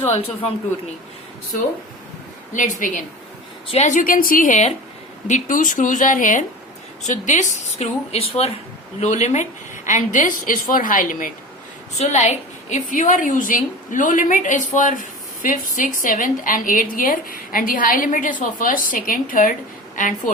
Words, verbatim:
also from Tourney. So let's begin. So as you can see here, the two screws are here. So this screw is for low limit and this is for high limit. So like if you are using low limit is for fifth, sixth, seventh and eighth gear, and the high limit is for first, second, third and fourth.